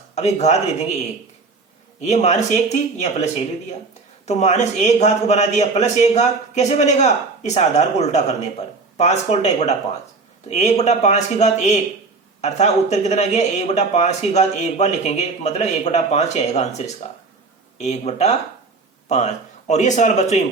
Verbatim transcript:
अब एक घात ले देंगे एक, ये माइनस एक थी, यहाँ प्लस एक ले दिया, तो माइनस एक घात को बना दिया प्लस एक घात। कैसे बनेगा? इस आधार को उल्टा करने पर, पांच का उल्टा एक बटा पांच, तो एक बटा पांच की घात एक, अर्थात उत्तर कितना गया? एक बटा पांच की घात एक बार लिखेंगे, मतलब एक बटा पांच आएगा आंसर इसका, एक बटा पांच। और ये सवाल बच्चों